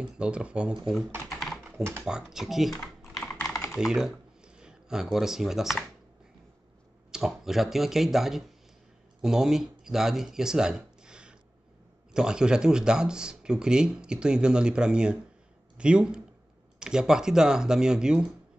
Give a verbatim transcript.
Da outra forma com compact aqui. Feira. Agora sim vai dar certo. Ó, eu já tenho aqui a idade, o nome, idade e a cidade. Então aqui eu já tenho os dados que eu criei e estou enviando ali para minha view. E a partir da, da minha view